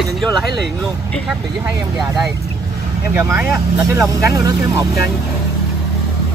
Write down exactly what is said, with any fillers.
Nhìn vô là thấy liền luôn, khác biệt với hai em gà đây. Em gà mái á là cái lông cánh của nó sẽ mọc ra